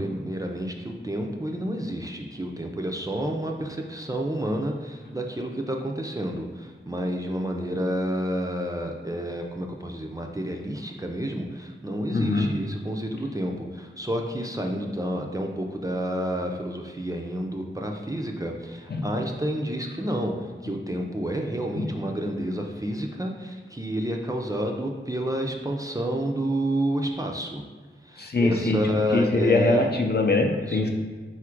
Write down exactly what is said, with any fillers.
primeiramente, que o tempo ele não existe, que o tempo ele é só uma percepção humana daquilo que está acontecendo, mas de uma maneira, é, como é que eu posso dizer, materialística mesmo, não existe uhum. esse conceito do tempo. Só que saindo até um pouco da filosofia, indo para a física, Einstein diz que não, que o tempo é realmente uma grandeza física, que ele é causado pela expansão do espaço. Sim, Essa, sim, tipo, que seria é, relativo também, né? Tem